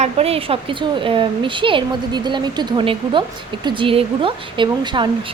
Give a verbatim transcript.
তারপরে এই সব কিছু মিশিয়ে এর মধ্যে দিয়ে দিলাম একটু ধনে গুঁড়ো, একটু জিরে গুঁড়ো এবং